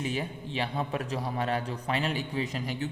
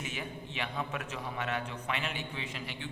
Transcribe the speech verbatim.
इसलिए यहाँ पर जो हमारा जो फाइनल इक्वेशन है,